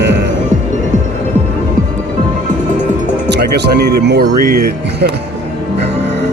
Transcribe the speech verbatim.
Uh, I guess I needed more red.